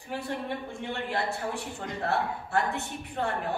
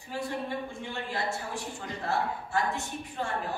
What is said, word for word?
투명성 있는 운영을 위한 차원식 조례가 반드시 필요하며